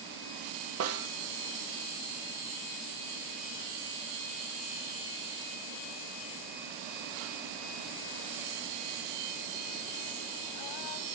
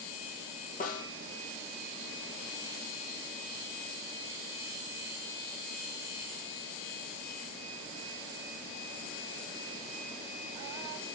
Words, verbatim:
(no speech)